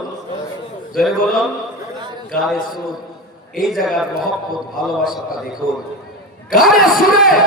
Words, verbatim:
জোরে বলুন গানে সুর। এই জায়গার মহব্বত ভালোবাসাটা দেখুন গানে সুরে।